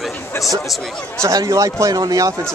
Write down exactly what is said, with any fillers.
this, this week. So how do you like playing on the offensive